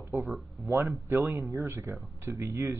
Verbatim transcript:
over one billion years ago to be used